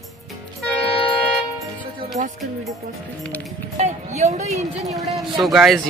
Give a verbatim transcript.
so guys